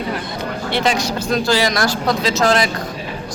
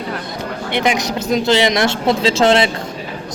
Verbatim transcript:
I tak się prezentuje nasz podwieczorek